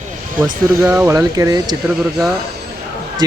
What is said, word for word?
Hosadurga Holalkere Chitradurga